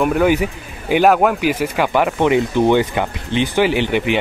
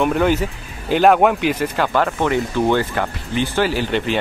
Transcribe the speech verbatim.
nombre lo dice, el agua empieza a escapar por el tubo de escape. Listo, el, el refrigerante